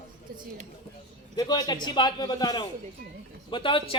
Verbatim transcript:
देखो एक अच्छी बात मैं बता रहा हूँ, बताओ